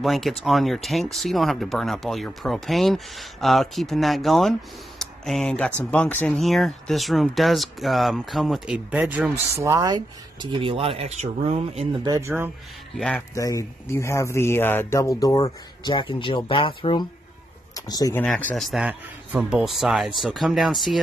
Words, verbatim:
blankets on your tank so you don't have to burn up all your propane. Uh, keeping that going. And got some bunks in here. This room does um, come with a bedroom slide to give you a lot of extra room in the bedroom. You have the, you have the uh, double door Jack and Jill bathroom, so you can access that from both sides. So come down, see us.